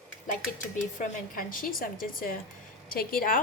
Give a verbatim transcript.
like it to be firm and crunchy, so I'm just uh, take it out.